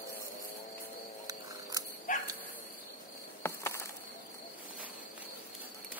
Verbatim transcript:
(no speech)